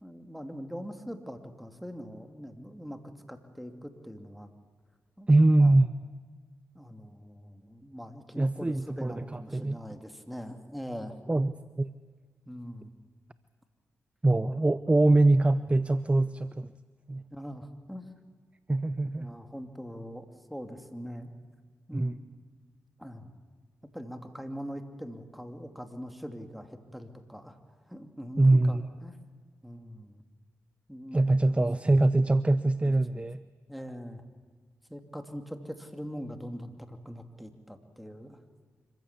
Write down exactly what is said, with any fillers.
うん、まあでも業務スーパーとかそういうのをね、うまく使っていくっていうのは、うまん。あ、あの、まあ生き残る安いと術なころで買っのかもしれてね。ないですね。ええ。そうですね。うん。もう、お、多めに買って、ちょっとずつちょっとずつですね。ああ、いや、本当そうですね。うん。うん。あのやっぱりなんか買い物行っても買うおかずの種類が減ったりとか、うん、なんか、うん。うん、なんか、やっぱりちょっと生活に直結してるんで、ええ、生活に直結するもんがどんどん高くなっていったっていう。